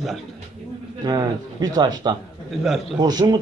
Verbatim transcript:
Bir taştan. Bir taştan. Kurşun mu